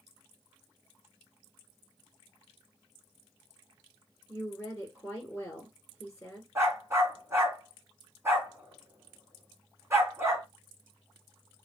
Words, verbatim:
You read it quite well, he said.